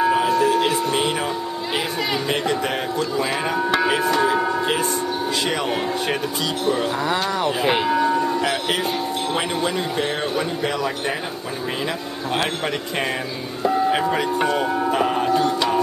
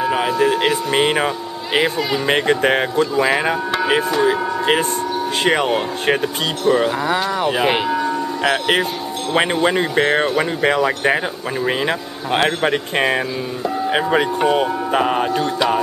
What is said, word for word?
It means if we make the good one, if it's share share the people. Ah, okay. Yeah. Uh, if when when we bear when we bear like that, when we rain, uh-huh. everybody can everybody call the do the.